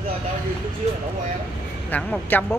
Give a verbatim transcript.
Nặng một trăm bốn